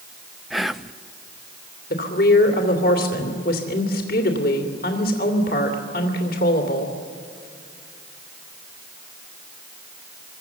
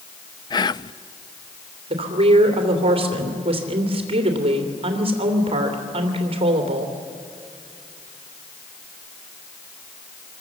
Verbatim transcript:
The career of the horseman was indisputably, on his own part, uncontrollable.